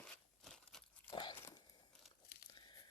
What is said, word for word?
(no speech)